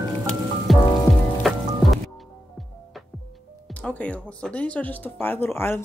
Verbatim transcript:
Okay, y'all, so these are just the five little items